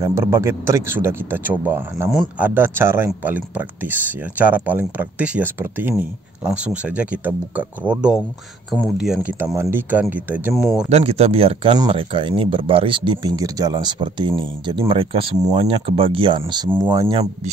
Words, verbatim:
Dan berbagai trik sudah kita coba, namun ada cara yang paling praktis ya. Cara paling praktis ya seperti ini. Langsung saja kita buka kerodong, kemudian kita mandikan, kita jemur, dan kita biarkan mereka ini berbaris di pinggir jalan seperti ini. Jadi mereka semuanya kebagian, semuanya bisa